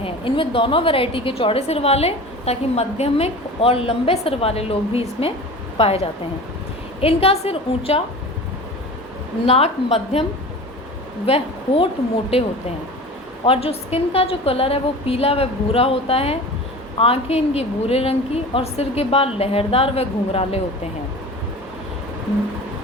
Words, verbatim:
हैं। इनमें दोनों वैरायटी के चौड़े सिर वाले ताकि मध्यमिक और लंबे सिर वाले लोग भी इसमें पाए जाते हैं। इनका सिर ऊंचा, नाक मध्यम व होंठ मोटे होते हैं और जो स्किन का जो कलर है वो पीला व भूरा होता है। आंखें इनकी भूरे रंग की और सिर के बाल लहरदार व घुंघराले होते हैं।